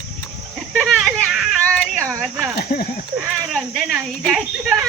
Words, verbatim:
અરે આ રંધન આવી જાય